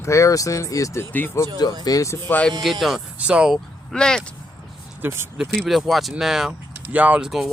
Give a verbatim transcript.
Comparison is the thief of joy. Finish the fight and get done. So let the, the people that's watching now, y'all is going to